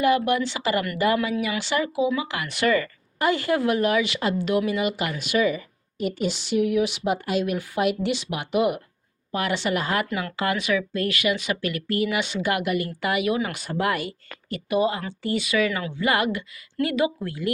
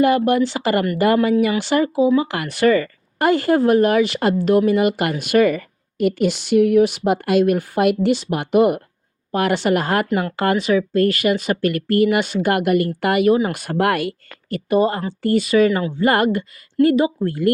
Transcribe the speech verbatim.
laban sa karamdaman niyang sarcoma cancer. I have a large abdominal cancer. It is serious but I will fight this battle. Para sa lahat ng cancer patients sa Pilipinas, gagaling tayo ng sabay. Ito ang teaser ng vlog ni Doc Willie.